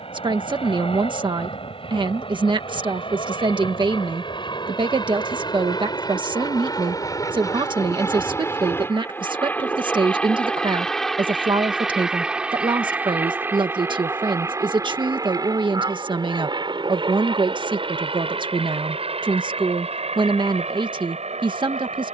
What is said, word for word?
sprang suddenly on one side, and, as Nap's staff was descending vainly, the beggar dealt his foe a back thrust so neatly, so heartily, and so swiftly that Nap was swept off the stage into the crowd as a fly off a table. That last phrase, "lovely to your friends," is a true though oriental summing up of one great secret of Robert's renown. In school, when a man of eighty, he summed up his